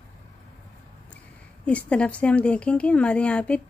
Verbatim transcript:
इस तरफ से हम देखेंगे हमारे यहाँ पे